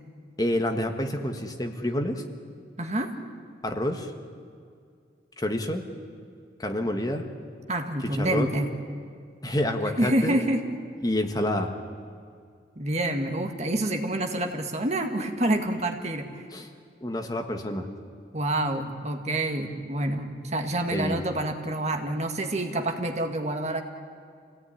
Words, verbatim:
Eh, la bandeja paisa consiste en frijoles, Ajá. arroz, chorizo, carne molida, Ah, chicharrón, contundente. aguacate y ensalada. Bien, me gusta. ¿Y eso se come una sola persona o es para compartir? Una sola persona. Wow, ok. Bueno, ya, ya me lo anoto Sí. para probarlo. No sé si capaz que me tengo que guardar